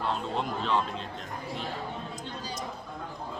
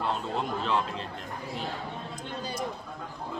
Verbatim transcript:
ลองดูว่าหมูยอเป็นไงเดี๋ยวนี่